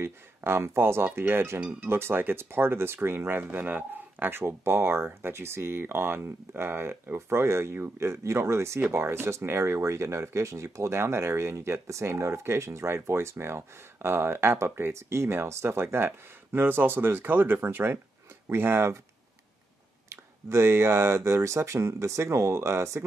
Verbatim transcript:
um, falls off the edge and looks like it's part of the screen rather than a actual bar that you see on uh, Froyo. You you don't really see a bar. It's just an area where you get notifications. You pull down that area and you get the same notifications, right? Voicemail, uh, app updates, email, stuff like that. Notice also there's a color difference, right? We have the uh, the reception, the signal uh, signal.